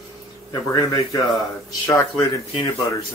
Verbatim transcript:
And we're going to make uh, chocolate and peanut butter